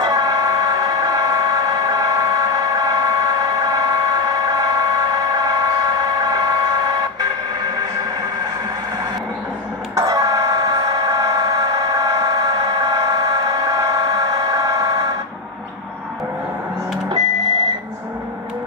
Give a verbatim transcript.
(no speech)